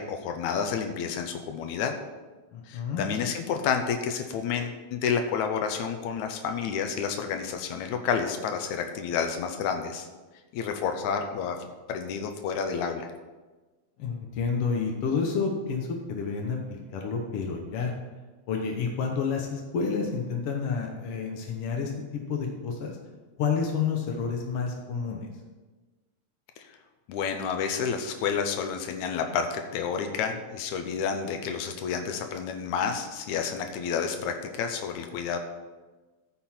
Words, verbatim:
o jornadas de limpieza en su comunidad. Ujú. También es importante que se fomente la colaboración con las familias y las organizaciones locales para hacer actividades más grandes y reforzar lo aprendido fuera del aula. Entiendo, y todo eso pienso que deberían aplicarlo, pero ya. Oye, y cuando las escuelas intentan a eh, enseñar este tipo de cosas, ¿cuáles son los errores más comunes? Bueno, a veces las escuelas solo enseñan la parte teórica y se olvidan de que los estudiantes aprenden más si hacen actividades prácticas sobre el cuidado